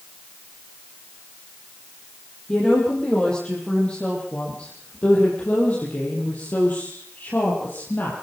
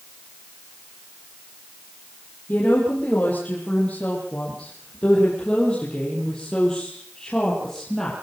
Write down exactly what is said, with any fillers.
He had opened the oyster for himself once, though it had closed again with so sharp a snap